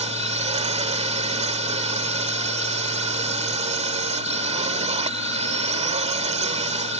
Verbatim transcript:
(no speech)